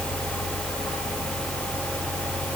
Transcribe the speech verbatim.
(no speech)